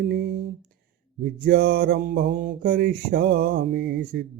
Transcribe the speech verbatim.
విద్యారంభం కరిష్యామి సిద్ధ